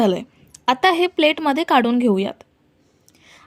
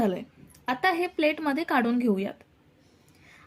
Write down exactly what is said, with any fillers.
झालं आहे. आता हे प्लेटमध्ये काढून घेऊयात.